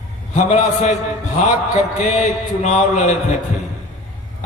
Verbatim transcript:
हमरा से भाग करके चुनाव लड़े थे।